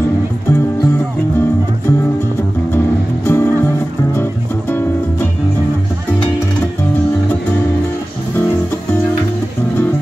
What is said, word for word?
(no speech)